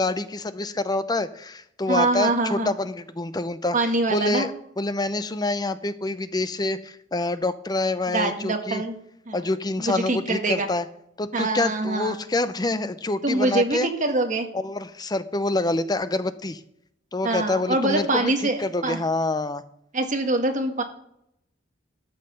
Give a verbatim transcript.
गाड़ी की सर्विस कर रहा होता है, तो वो हाँ आता हाँ है हाँ छोटा हाँ। पंडित घूमता घूमता। पानी वाला बोले ना। बोले मैंने सुना है यहाँ पे कोई विदेश से डॉक्टर आया हुआ है जो कि डॉक्टर जो कि मुझे इंसानों को ठीक कर ठीक देगा। करता है। तो तू हाँ क्या हाँ वो हाँ। उसके अपने चोटी तुम बना मुझे भी के ठीक कर दोगे? और सर पे वो लगा लेता है अगरबत्ती। तो वो कहता है हाँ, बोले और तुम बोले मेरे को भी पानी से ठीक कर दोगे। पा, हाँ ऐसे भी तो बोलता है तुम पा,